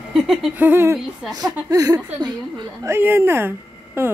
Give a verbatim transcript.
Bilis ah. Nasaan na yun? Wala. Ayan na.